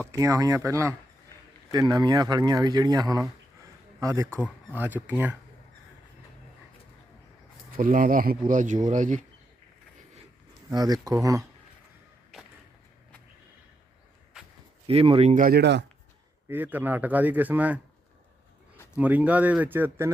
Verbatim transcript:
ਪੱਕੀਆਂ ਹੋਈਆਂ ਪਹਿਲਾਂ ਤੇ ਨਵੀਆਂ ਫਲੀਆਂ ਵੀ ਜਿਹੜੀਆਂ ਹੁਣ ਆ ਦੇਖੋ ਆ ਚੁੱਕੀਆਂ। ਫੁੱਲਾਂ ਦਾ ਹੁਣ ਪੂਰਾ ਜ਼ੋਰ ਹੈ ਜੀ। ਆ ਦੇਖੋ ਹੁਣ ਇਹ ਮੋਰਿੰਗਾ ਜਿਹੜਾ ਇਹ ਕਰਨਾਟਕਾ ਦੀ ਕਿਸਮ ਹੈ। ਮੋਰਿੰਗਾ ਦੇ ਵਿੱਚ ਤਿੰਨ